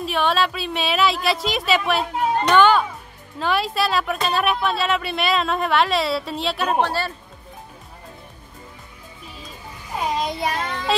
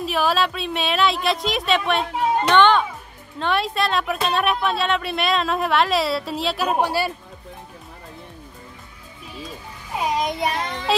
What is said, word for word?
Respondió la primera. ¿Y qué chiste, pues? No, no, Isela, ¿por qué no respondió a la primera? No se vale, tenía que responder. Sí.